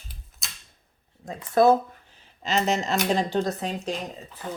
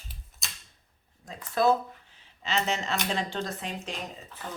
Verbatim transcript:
like so. And then I'm gonna do the same thing to